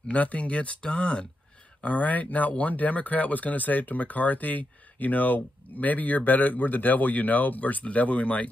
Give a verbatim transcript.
nothing gets done. All right. Not one Democrat was going to say to McCarthy, you know, maybe you're better. We're the devil, you know, versus the devil we might